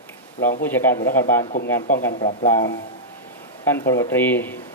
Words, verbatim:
รองผู้จัดการสำนักงานคุมงานป้องกันปราบปรามท่านพลตรี